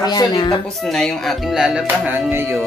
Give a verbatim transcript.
Actually, tapos na yung ating lalabahan ngayon.